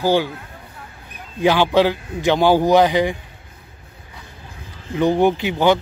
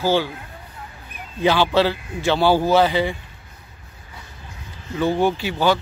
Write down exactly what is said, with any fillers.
माहौल यहाँ पर जमा हुआ है। लोगों की बहुत